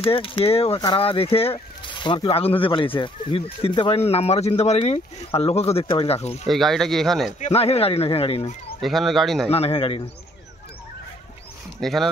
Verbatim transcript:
কে ও কারা দেখে তোমার কি আগুন ধরতে পালিয়েছে, চিনতে পারিনি, নাম্বারও চিনতে পারিনি, আর লোককেও দেখতে পারিনি কাকু। এই গাড়িটা কি এখানে? না এখানে গাড়ি না, এখানে গাড়ি না, এখানে গাড়ি নাই, না না এখানে গাড়ি না, এখানে